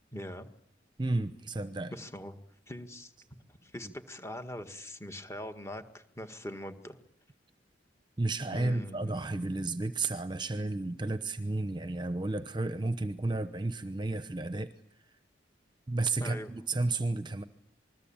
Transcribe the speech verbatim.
يا امم صدقني. بس هو في في سبيكس أعلى بس مش هيقعد معاك نفس المدة. مش عارف امم اضحي بالسبيكس علشان الثلاث سنين، يعني انا بقول لك فرق ممكن يكون اربعين في المية في المية في الاداء، بس أيوه. كاميرا سامسونج كمان.